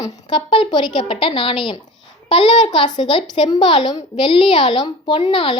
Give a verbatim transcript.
கப்பல் பொறிக்கப்பட்ட நாணயம். பல்லவர் காசுகள் செம்பாலும் வெள்ளியாலும் பொன்னாலும்